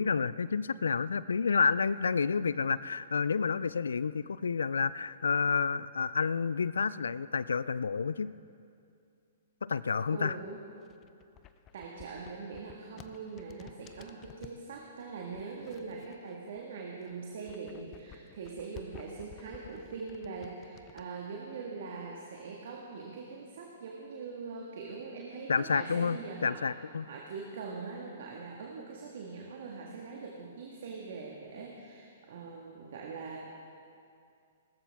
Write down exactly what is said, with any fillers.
rằng là cái chính sách nào nó sẽ hợp lý, nhưng mà anh đang đang nghĩ đến việc rằng là uh, nếu mà nói về xe điện thì có khi rằng là uh, uh, anh VinFast lại tài trợ toàn bộ chứ, có tài trợ không ta? Ừ. Tài trợ thì em nghĩ là không, nhưng mà nó sẽ có một cái chính sách, đó là nếu như mà các tài xế này dùng xe điện thì sẽ dùng hệ sinh thái của Vin, và uh, giống như là sẽ có những cái chính sách giống như uh, kiểu em thấy chạm sạc đúng không? Chạm sạc đúng không? Họ chỉ cần đó là gọi là ấn một cái số tiền nhỏ thôi, họ sẽ lấy được một chiếc xe về để uh, gọi là